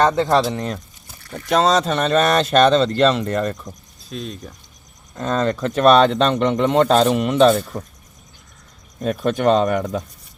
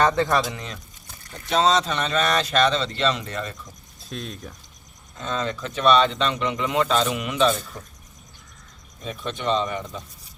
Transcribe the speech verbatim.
ਸ਼ਾਇਦ ਦਿਖਾ ਦਿੰਨੇ ਆ ਚਵਾਂ ਥਣਾ ਜਵਾ ਸ਼ਾਇਦ ਵਧੀਆ ਮੁੰਡਿਆ ਵੇਖੋ ਠੀਕ ਆ ਆ ਵੇਖੋ ਚਵਾ ਜਦਾਂ ਉਂਗਲ ਉਂਗਲ ਮੋਟਾ ਰੂ ਹੁੰਦਾ ਵੇਖੋ ਵੇਖੋ ਚਵਾ ਬੈਠਦਾ